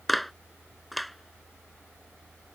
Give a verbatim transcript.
(no speech)